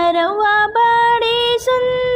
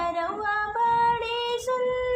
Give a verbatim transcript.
रवा बड़ी सुंदर